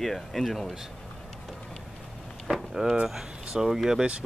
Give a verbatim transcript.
Yeah, engine hoist. Uh, so yeah, basically